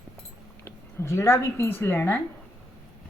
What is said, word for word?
ਜਿਹੜਾ ਵੀ ਪੀਸ ਲੈਣਾ